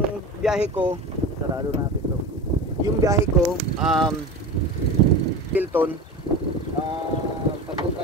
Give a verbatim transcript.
biyahe ko, sarado natin to. Yung biyahe ko, um, Hilton, uh, papunta